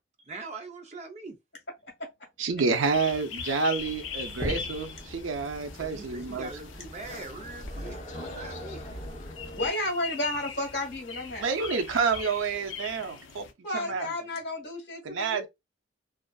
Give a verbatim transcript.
Now, why you want to slap me? She get high, jolly, aggressive. She got high touch. You got too mad, really. Why y'all worried about how the fuck I be when I'm mad? Man, you need to calm your ass down. Fuck you talking about. Y'all not gonna do shit to me. Now,